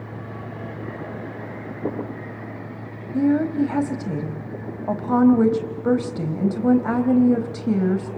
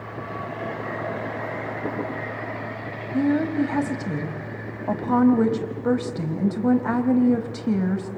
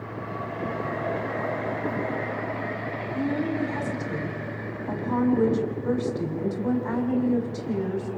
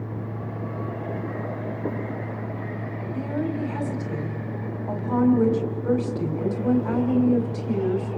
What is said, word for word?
Here he hesitated, upon which, bursting into an agony of tears,